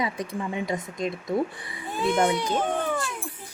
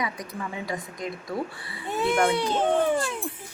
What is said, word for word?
അത്തയ്ക്ക് മാമന് ഡ്രസ്സൊക്കെ എടുത്തു ദീപാവലിക്ക്.